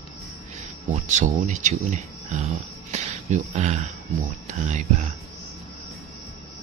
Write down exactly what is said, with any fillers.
một số này, chữ này. Đó. Ví dụ A một hai ba